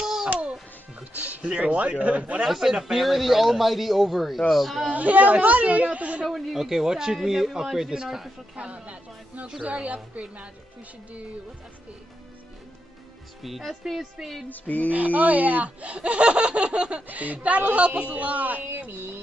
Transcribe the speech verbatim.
What? What happened to fear the almighty ovaries? Oh, God. Uh, yeah, buddy. Okay, what should we upgrade this time? Uh, no, because we already upgrade magic. We should do, what's S P? Speed. S P is speed. Speed. Oh, yeah. Speed. That'll help us a lot.